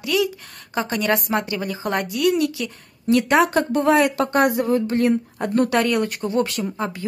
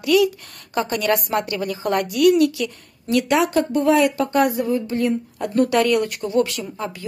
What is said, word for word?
смотреть, как они рассматривали холодильники. Не так, как бывает, показывают, блин, одну тарелочку в общем объеме.